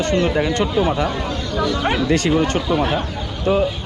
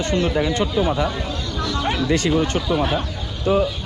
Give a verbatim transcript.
সুন্দর দেখেন, ছোট্ট মাথা, দেশি গরু ছোট্ট মাথা। তো